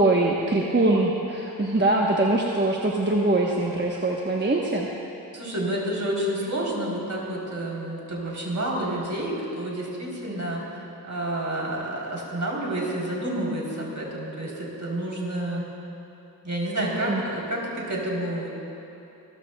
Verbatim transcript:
Ой, крикун, да, потому что что-то другое с ним происходит в моменте. Слушай, ну это же очень сложно, вот так вот, э, тут вообще мало людей, кто действительно а, останавливается и задумывается об этом. То есть это нужно, я не знаю, как, как ты к этому